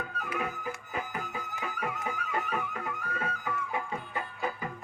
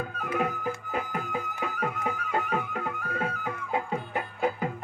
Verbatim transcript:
(no speech)